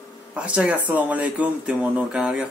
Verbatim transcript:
Barchaga assalomu alaykum. Temur Nur kanaliga